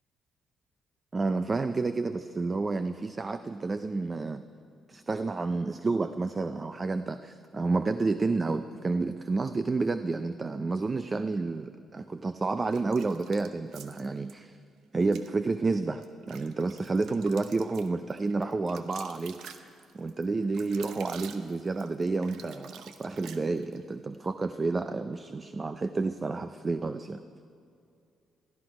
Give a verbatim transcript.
أنا فاهم كده، كده، بس اللي هو يعني في ساعات أنت لازم آه، تستغنى عن أسلوبك مثلًا أو حاجة أنت هُم بجد دقيقتين أو كان كان ناقص دقيقتين بجد يعني أنت ما أظنش يعني ال كنت هتصعّبها عليهم أوي لو دافعت أنت ما يعني هي فكرة نسبة، يعني أنت بس خلّيتهم دلوقتي يروحوا مرتاحين راحوا أربعة عليك، وأنت ليه ليه يروحوا عليك بزيادة عددية وأنت في آخر الدقايق، أنت أنت بتفكّر في إيه؟ لأ، مش مش مع الحتّة دي الصراحة في ليه خالص يعني.